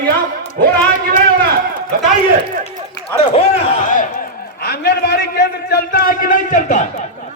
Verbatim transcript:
हो रहा है कि नहीं हो रहा है बताइए। अरे हो रहा है। आंगनबाड़ी केंद्र चलता है कि नहीं चलता है?